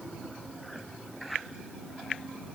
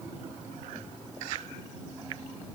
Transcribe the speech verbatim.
(no speech)